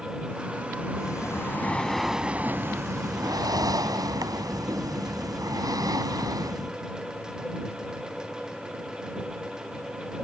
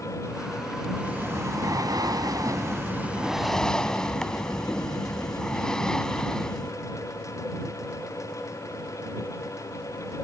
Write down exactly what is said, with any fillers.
(no speech)